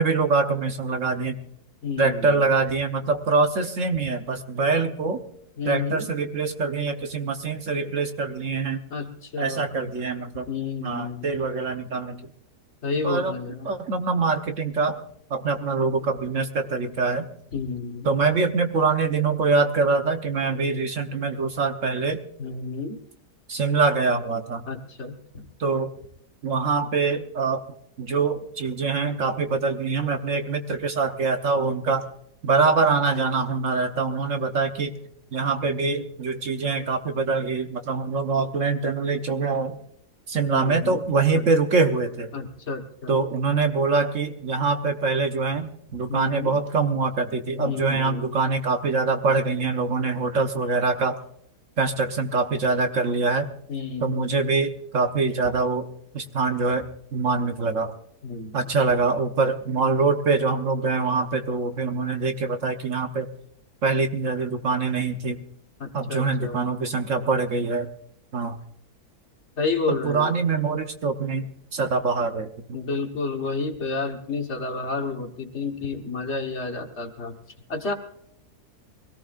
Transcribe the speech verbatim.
भी लोग ऑटोमेशन लगा दिए, ट्रैक्टर हम्म। लगा दिए, मतलब प्रोसेस सेम ही है, बस बैल को ट्रैक्टर हम्म। से रिप्लेस कर दिए या किसी मशीन से रिप्लेस कर दिए हैं। अच्छा। ऐसा कर दिए हैं मतलब। हाँ, हम्म। तेल वगैरह निकालने के। सही और बोल रहे हैं। अपना अपना मार्केटिंग का, अपना अपना लोगों का बिजनेस का तरीका है। हम्म। तो मैं भी अपने पुराने दिनों को याद कर रहा था कि मैं अभी रिसेंट में दो साल पहले हम्म। शिमला गया हुआ था। अच्छा। तो वहाँ पे अ, जो चीजें हैं काफी बदल गई हैं। मैं अपने एक मित्र के साथ गया था, वो उनका बराबर आना जाना होना रहता। उन्होंने बताया कि यहाँ पे भी जो चीजें हैं काफी बदल गई। मतलब हम लोग ऑकलैंड टनल एक जगह है शिमला में, तो वहीं पे रुके हुए थे। अच्छा अच्छा। तो उन्होंने बोला कि यहाँ पे पहले जो है दुकानें बहुत कम हुआ करती थी, अब जो है यहाँ हम्म। दुकानें काफी ज्यादा बढ़ गई हैं। लोगों ने होटल्स वगैरह का कंस्ट्रक्शन काफी ज्यादा कर लिया है। तो हम्म। मुझे भी काफी ज्यादा वो स्थान जो है मार्मिक लगा, हम्म। अच्छा लगा। ऊपर मॉल रोड पे जो हम लोग गए वहां पे, तो फिर उन्होंने देख के बताया कि यहाँ पे पहले इतनी ज्यादा दुकानें नहीं थी, अब अच्छा जो है अच्छा। दुकानों की संख्या बढ़ गई है। हाँ। सही तो बोल रहे हैं। पुरानी मेमोरीज तो अपनी सदाबहार रहती थी। बिल्कुल वही तो यार, इतनी सदाबहार में होती थी कि मजा ही आ जाता था। अच्छा।